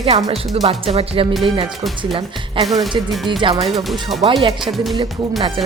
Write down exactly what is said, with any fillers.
আমরা শুধু বাচ্চা বাটিরা মিলেই নাচ করছিলাম। এখন হচ্ছে দিদি, জামাইবাবু সবাই একসাথে মিলে খুব নাচা